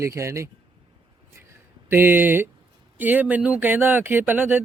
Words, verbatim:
ਲਿਖਿਆ ਇਹਨੇ। ਤੇ ਇਹ ਮੈਨੂੰ ਕਹਿੰਦਾ ਕਿ ਪਹਿਲਾਂ ਤਾਂ